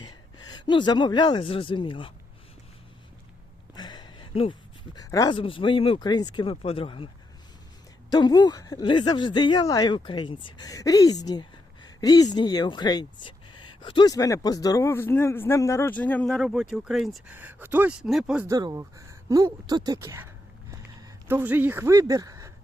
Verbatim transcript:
Ну, замовляли, зрозуміло. Ну, разом з моїми українськими подругами. Тому не завжди я лаю українців. Різні, різні є українці. Хтось мене поздоровав з днем народженням на роботі українців, хтось не поздоровав. Ну, то таке. То вже їх вибір.